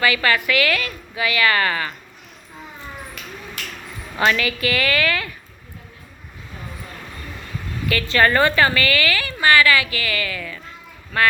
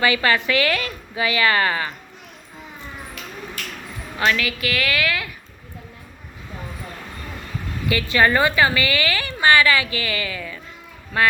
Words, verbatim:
ભાઈ પાસે ગયા અને કે કે ચલો તમે મારા ઘેર.